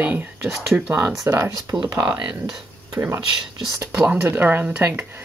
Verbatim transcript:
Just two plants that I just pulled apart and pretty much just planted around the tank.